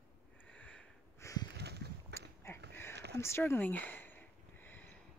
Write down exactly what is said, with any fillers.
I'm struggling